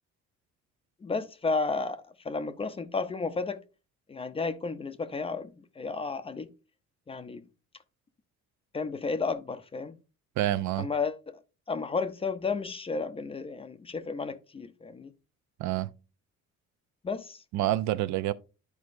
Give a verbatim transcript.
بس ف... فلما يكون اصلا تعرف يوم وفاتك، يعني ده هيكون بالنسبه لك هيقع, هيقع عليك يعني، فاهم، بفائده اكبر، فاهم. فاهم اه. اما اما حوار التسبب ده مش بن- يعني مش هيفرق معانا كتير، فاهمني. اه. بس. مقدر الإجابة.